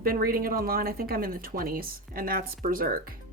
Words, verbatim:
been reading it online. I think I'm in the twenties, and that's Berserk.